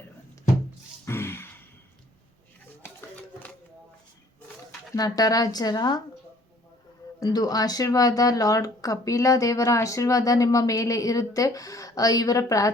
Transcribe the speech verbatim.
ನಟರಾಜರ ಒಂದು ಆಶೀರ್ವಾದ, ಲಾರ್ಡ್ ಕಪಿಲ ದೇವರ ಆಶೀರ್ವಾದ ನಿಮ್ಮ ಮೇಲೆ ಇರುತ್ತೆ. ಇವರ ಪ್ರಾರ್ಥನೆ